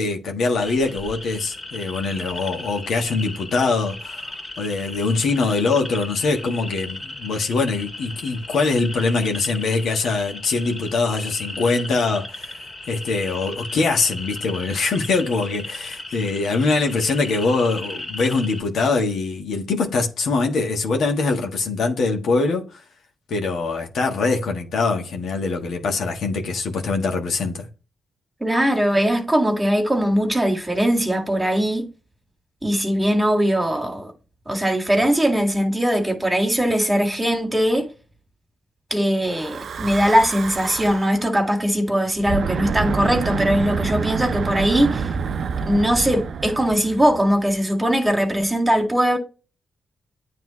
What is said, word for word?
eh, cambiar la vida que votes, eh, ponele, o, o que haya un diputado o de, de un signo o del otro, no sé, es como que vos decís, bueno, ¿y, y cuál es el problema que, no sé, en vez de que haya cien diputados haya cincuenta este, o, o qué hacen, viste? Porque yo veo como que eh, a mí me da la impresión de que vos ves un diputado y, y el tipo está sumamente, eh, supuestamente es el representante del pueblo, pero está re desconectado en general de lo que le pasa a la gente que supuestamente representa. Claro, es como que hay como mucha diferencia por ahí. Y si bien obvio, o sea, diferencia en el sentido de que por ahí suele ser gente que me da la sensación, ¿no? Esto capaz que sí puedo decir algo que no es tan correcto, pero es lo que yo pienso que por ahí no sé, es como decís vos, como que se supone que representa al pueblo